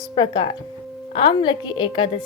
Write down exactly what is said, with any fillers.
प्रकार आमलकी एकादशी